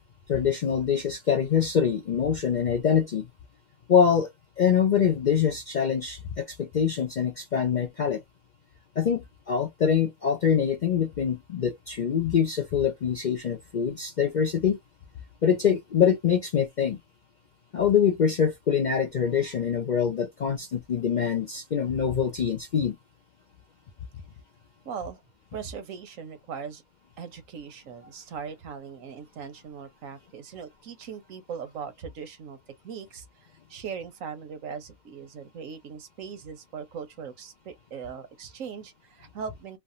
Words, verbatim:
Traditional dishes carry history, emotion, and identity, while innovative dishes challenge expectations and expand my palate. I think altering, alternating between the two gives a full appreciation of food's diversity, but it, take, but it makes me think, how do we preserve culinary tradition in a world that constantly demands, you know, novelty and speed? Well, preservation requires education, storytelling, and intentional practice. You know, teaching people about traditional techniques, sharing family recipes, and creating spaces for cultural exp- uh, exchange help maintain